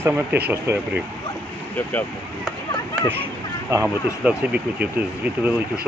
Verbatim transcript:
Саме ти шостого я приїхав? Я п'ятого. Ага, бо ти сюди в цей бік летів, ти звідти вилетів.